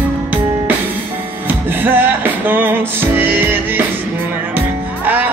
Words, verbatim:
If I don't say this now, I